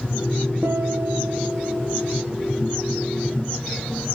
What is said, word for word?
(no speech)